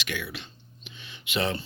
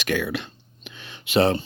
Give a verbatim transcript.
scared. So